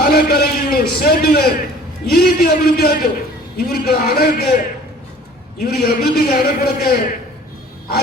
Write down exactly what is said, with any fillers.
ಕಲೆಗಳು ಸೇತುವೆ ಈ ರೀತಿ ಅಭಿವೃದ್ಧಿ ಆಯ್ತು. ಇವ್ರಿಗೆ ಹಣಕ್ಕೆ ಇವರಿಗೆ ಅಭಿವೃದ್ಧಿಗೆ ಹಣ ಕೊಡಕ್ಕೆ